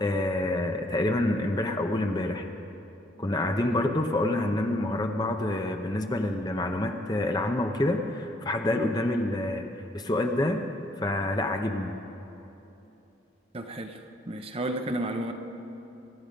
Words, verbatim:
آه تقريبا امبارح او اول امبارح كنا قاعدين برضو، فقلنا هننمي مهارات بعض آه، بالنسبه للمعلومات آه، العامه وكده. فحد قال قدامي ال- السؤال ده، فلا عجبني. طب حلو، ماشي، هقول لك انا معلومة